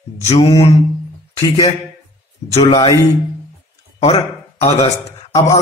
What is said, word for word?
जून, ठीक है, जुलाई और अगस्त। अब